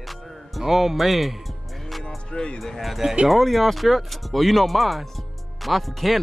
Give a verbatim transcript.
Yes, sir. Oh man. Only in Australia they have that. The only Australia. Well, you know mine. Mine from Canada.